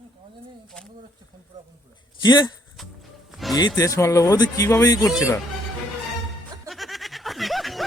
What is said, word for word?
কি এই তেজ মারলো বলতে কিভাবে ই করছিল